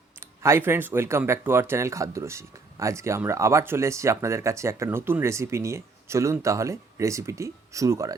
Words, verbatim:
Hi friends, welcome back to our channel খাদ্যরসিক। আজকে আমরা আবার চলে এসেছি আপনাদের কাছে একটা নতুন রেসিপি নিয়ে। চলুন তাহলে রেসিপিটি শুরু করা